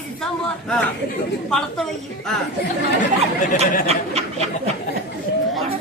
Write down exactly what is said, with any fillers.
பழத்தை வை